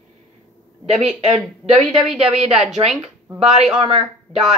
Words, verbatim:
w w w dot drink body armor dot